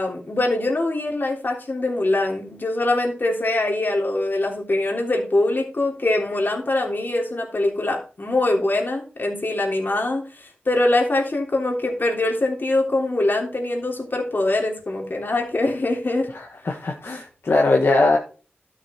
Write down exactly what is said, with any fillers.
Um, bueno, yo no vi el live action de Mulan, yo solamente sé ahí a lo de las opiniones del público que Mulan para mí es una película muy buena en sí, la animada, pero live action como que perdió el sentido con Mulan teniendo superpoderes, como que nada que ver. Claro, ya